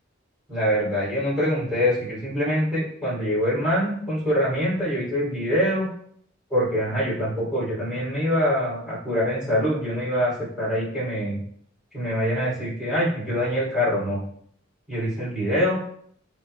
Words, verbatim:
La verdad, yo no pregunté eso, yo simplemente cuando llegó el man con su herramienta, yo hice el video, porque ajá, yo tampoco, yo también me iba a curar en salud, yo no iba a aceptar ahí que me, que me vayan a decir que, ay, yo dañé el carro, no. Yo hice el video